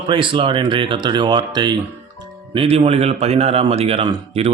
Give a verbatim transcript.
Price Lord. இன்றைய கர்த்தருடைய வார்த்தை நீதிமொழிகள் பதினாறாம் அதிகாரம் இருபது